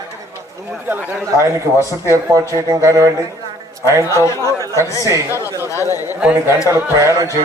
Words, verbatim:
ఆయనకి వసతి ఏర్పాటు చేయడం కానివ్వండి, ఆయనతో కలిసి కొన్ని గంటలు ప్రయాణం చేయడం